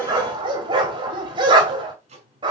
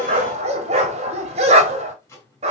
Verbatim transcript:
(no speech)